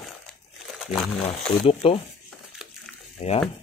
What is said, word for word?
yung mga produkto. Ayan.